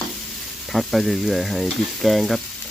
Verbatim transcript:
ผัดไปเรื่อยๆให้พริกแกงครับ